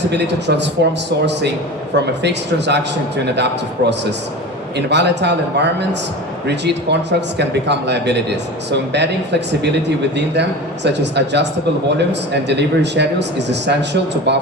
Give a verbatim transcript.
possibility to transform sourcing from a fixed transaction to an adaptive process. In volatile environments, rigid contracts can become liabilities, so embedding flexibility within them, such as adjustable volumes and delivery schedules, is essential to buffer